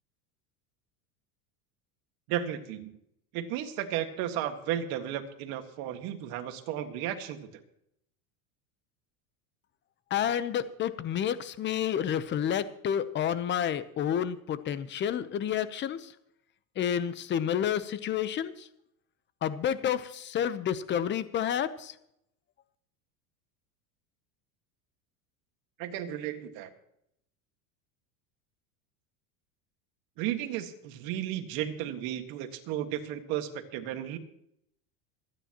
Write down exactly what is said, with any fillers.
Definitely. It means the characters are well developed enough for you to have a strong reaction to them. And it makes me reflect on my own potential reactions in similar situations. A bit of self discovery, perhaps. I can relate to that. Reading is really gentle way to explore different perspective and